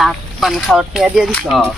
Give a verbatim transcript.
কোন খাওয়ার টিয়া দিয়ে দিছ?